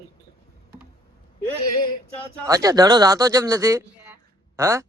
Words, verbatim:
અચ્છા ધડો રાતો કેમ નથી? હા